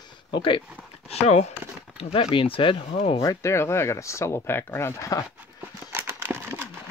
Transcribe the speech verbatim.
Okay, so with that being said, oh, right there, look, I got a cello pack right on top.